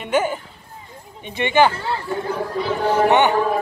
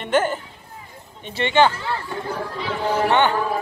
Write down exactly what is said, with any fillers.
Hindi. Enjoy ka. Ha?